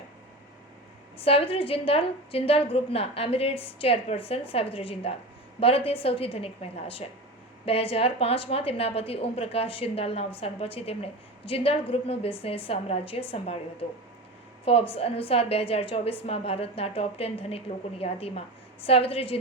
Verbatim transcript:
સાવિત્રી જિંદાલ જિંદાલ ગ્રુપના Emirates chairperson Savitri Jindal ભારતની સૌથી ધનિક મહિલા છે. બે હજાર પાંચમાં તેમના પતિ ઓમ પ્રકાશ જિંદાલના અવસાન પછી તેમણે જિંદાલ ગ્રુપનું બિઝનેસ સામ્રાજ્ય સંભાળ્યું હતું. ફોર્બ્સ અનુસાર બે હજાર ચોવીસમાં ભારતના ટોપ ટેન ધનિક લોકોની યાદીમાં સાવિત્રી